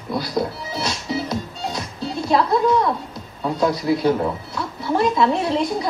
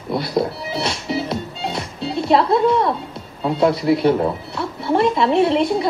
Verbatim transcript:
नमस्ते। ये क्या कर रहे हो आप? हम तो एक्चुअली खेल रहे हो। आप हमारे फैमिली रिलेशन